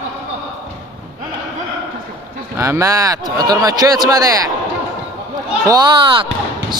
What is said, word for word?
Ahmad, o'tirma, cho'chmadi. Fuat